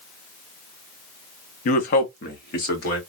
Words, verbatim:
"You have helped me," he said lamely.